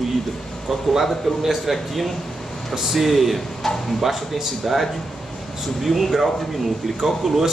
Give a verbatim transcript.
calculada pelo mestre Aquino para ser em baixa densidade, subir um grau por minuto. Ele calculou